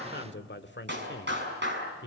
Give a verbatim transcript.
handed by the French king.